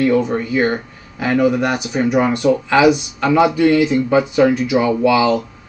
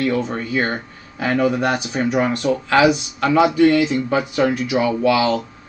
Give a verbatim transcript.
over here, and I know that that's a frame drawing. So as I'm not doing anything but starting to draw while